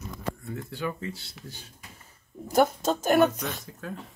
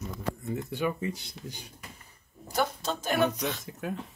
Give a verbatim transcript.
En dit is ook iets? Dit is dat, dat, en dat, plastic, hè?